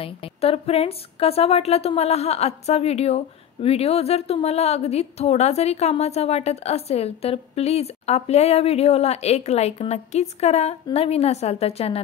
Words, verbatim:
तर फ्रेंड्स, कसा वाटला तुम्हाला हा आजचा व्हिडिओ व्हिडिओ जर तुम्हाला अगदी थोडा जरी कामाचा वाटत असेल तर प्लीज आपल्या या व्हिडिओला एक लाईक नक्कीच करा। नवीन असाल तर चॅनल